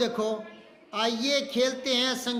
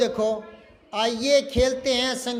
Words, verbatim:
देखो आइए खेलते हैं संग